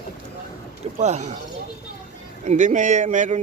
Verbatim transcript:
Ito pa. Hindi, may meron